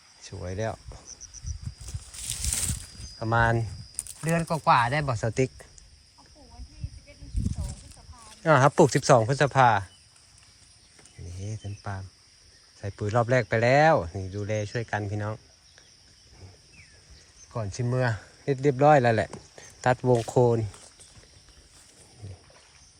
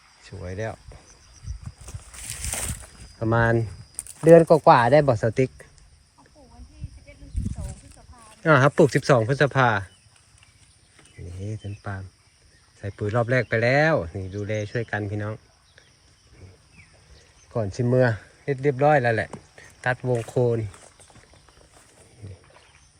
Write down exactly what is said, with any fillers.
สวยแล้วประมาณเดือนกว่าๆได้บ่สติ๊กอ่าครับปลูกสิบสองพฤษภานี่ต้นปาล์มใส่ปุ๋ยรอบแรกไปแล้วนี่ดูแลช่วยกันพี่น้องก่อนชิมเมื่อเรียบร้อยแล้วแหละตัดวงโคน